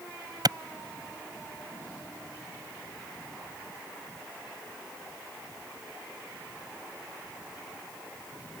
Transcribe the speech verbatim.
(no speech)